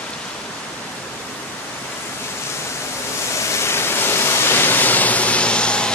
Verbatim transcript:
(no speech)